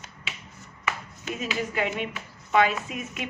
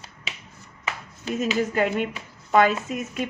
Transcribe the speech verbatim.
Please angels guide me. Pisces की